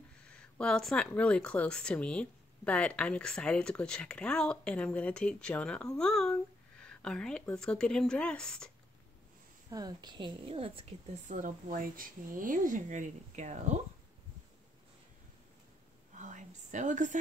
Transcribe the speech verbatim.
Well, it's not really close to me, but I'm excited to go check it out, and I'm gonna take Jonah along. All right, let's go get him dressed. Okay, let's get this little boy changed and ready to go. Oh, I'm so excited.